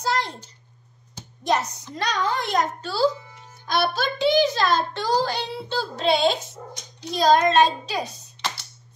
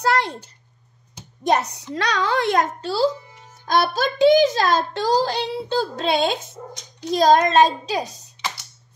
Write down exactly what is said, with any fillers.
side. Yes, now you have to uh, put these uh, two into bricks here like this.